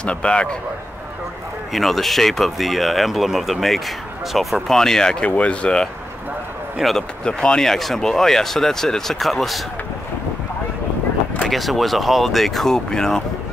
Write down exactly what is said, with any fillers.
In the back, you know, the shape of the uh, emblem of the make. So for Pontiac, it was, uh, you know, the, the Pontiac symbol. Oh yeah, so that's it. It's a Cutlass. I guess it was a holiday coupe, you know.